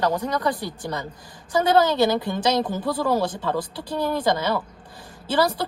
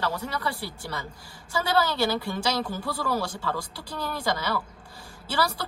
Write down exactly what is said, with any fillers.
라고 생각할 수 있지만 상대방에게는 굉장히 공포스러운 것이 바로 스토킹 행위잖아요. 이런 스토킹